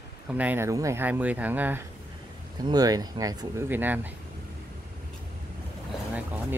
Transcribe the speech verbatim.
Hôm nay là đúng ngày hai mươi tháng mười này, ngày Phụ nữ Việt Nam này. Hôm nay có